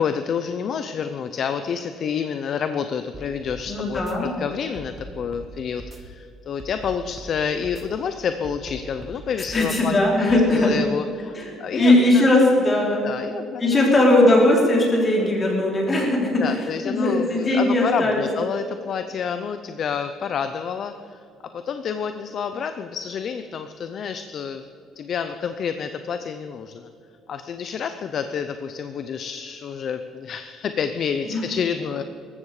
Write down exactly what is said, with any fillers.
это ты уже не можешь вернуть, а вот если ты именно работу эту проведешь с Ну собой да. кратковременно, такой период, то у тебя получится и удовольствие получить, как бы, ну, повисела платье, Да. повесила его, а, и И еще раз, одновременно, да, да, и Еще одновременно второе удовольствие, что деньги вернули. Да, то есть оно, Д д Деньги оно остались. поработало, это платье, оно тебя порадовало, а потом ты его отнесла обратно без сожаления, потому что знаешь, что тебе оно, конкретно это платье не нужно. А в следующий раз, когда ты, допустим, будешь уже опять мерить очередное